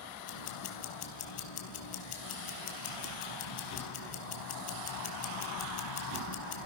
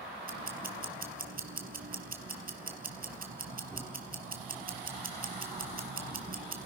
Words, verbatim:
(no speech)